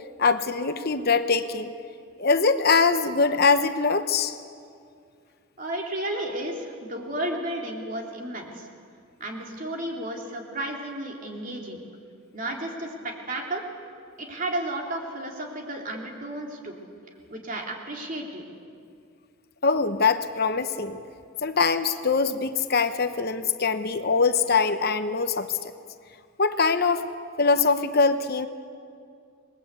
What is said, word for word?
Absolutely breathtaking. Is it as good as it looks? Uh, it really is. The world building was immense, and the story was surprisingly engaging. Not just a spectacle, it had a lot of philosophical undertones too, which I appreciated. Oh, that's promising. Sometimes those big sci-fi films can be all style and no substance. What kind of philosophical themes?